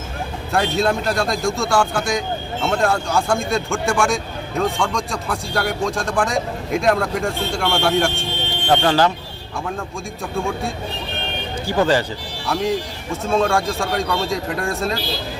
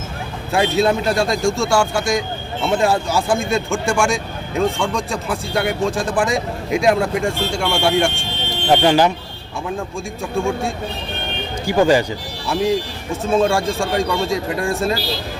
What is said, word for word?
চাই ঢিলামিটা যাতে দ্রুততার সাথে আমাদের আসামিদের ধরতে পারে এবং সর্বোচ্চ ফাঁসির জায়গায় পৌঁছাতে পারে, এটাই আমরা ফেডারেশন থেকে আমরা দাবি রাখছি। আপনার নাম? আমার নাম প্রদীপ চক্রবর্তী। কী পদে আছে? আমি পশ্চিমবঙ্গ রাজ্য সরকারি কর্মচারী ফেডারেশনের